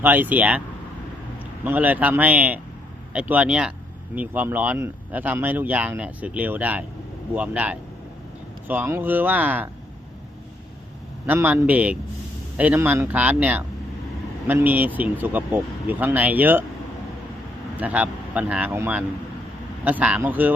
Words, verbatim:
ไฟเสียมันก็เลยทำให้ไอตัวเนี้ยมีความร้อนแล้วทำให้ลูกยางเนี่ยสึกเร็วได้บวมได้สองคือว่าน้ำมันเบรกไอ้น้ำมันคาร์ดเนี่ยมันมีสิ่งสกปรกอยู่ข้างในเยอะนะครับปัญหาของมันและสามก็คือ